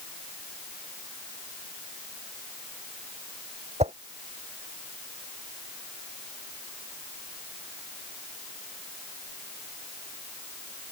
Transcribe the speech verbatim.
(no speech)